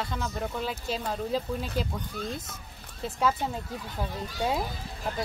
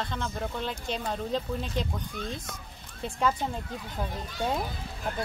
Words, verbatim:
Άχανα μπρόκολα και μαρούλια που είναι και εποχής και σκάψανε εκεί που θα δείτε.